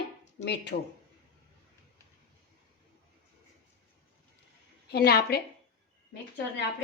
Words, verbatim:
મીઠું. એને આપણે મિક્સરને આપણે